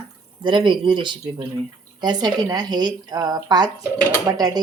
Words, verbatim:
जरा वेगळी रेसिपी बनवूया. त्यासाठी ना हे पाच बटाटे